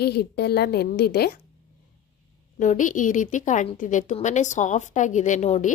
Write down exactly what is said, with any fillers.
ಈ ಹಿಟ್ಟೆಲ್ಲ ನೆಂದಿದೆ ನೋಡಿ, ಈ ರೀತಿ ಕಾಣ್ತಿದೆ. ತುಂಬಾನೇ ಸಾಫ್ಟ್ ಆಗಿದೆ ನೋಡಿ.